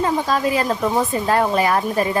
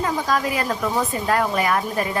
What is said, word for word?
நம்ம காவேரி அந்த ப்ரொமோஷன் தான் உங்களை யாருன்னு தெரியுதா?